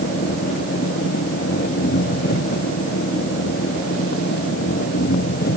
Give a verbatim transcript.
(no speech)